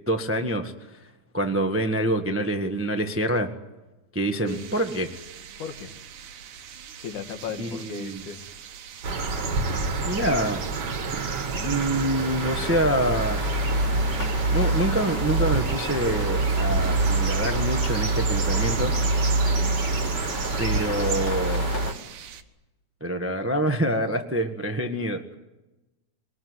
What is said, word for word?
dos años cuando ven algo que no les, no les cierra, que dicen, ¿por qué? ¿Por qué? Sí, la etapa del por qué, ¿viste? Mira, mm, o sea, no, nunca, nunca me puse a indagar mucho en este pensamiento, pero, pero la verdad me agarraste desprevenido.